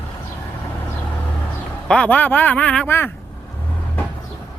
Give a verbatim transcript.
พ่อพ่อพ่อมาหักมา